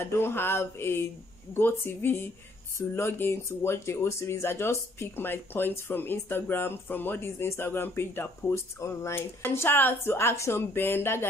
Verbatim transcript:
I don't have a Go T V to log in to watch the whole series. I just pick my points from Instagram, from all these Instagram pages that post online. And shout out to Action Ben, that guy